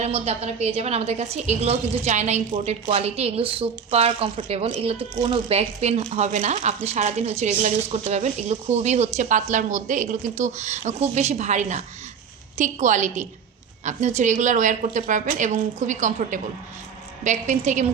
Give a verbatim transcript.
এর মধ্যে আপনারা পেয়ে যাবেন আমাদের কাছে। এগুলোও কিন্তু চায়না ইম্পোর্টেড কোয়ালিটি, এগুলো সুপার কমফোর্টেবল, এগুলোতে কোনো ব্যাক পেন হবে না, আপনি সারাদিন হচ্ছে রেগুলার ইউজ করতে পারবেন। এগুলো খুবই হচ্ছে পাতলার মধ্যে, এগুলো কিন্তু খুব বেশি ভারী না, ঠিক কোয়ালিটি, আপনি হচ্ছে রেগুলার ওয়্যার করতে পারবেন এবং খুবই কমফোর্টেবল, ব্যাক পেন থেকে